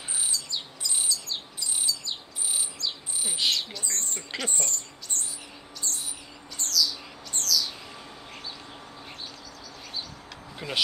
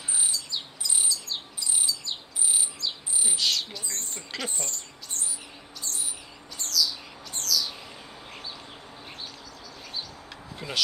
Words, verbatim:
It's, it's a clipper. Gonna